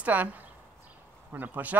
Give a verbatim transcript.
This time, we're gonna push up.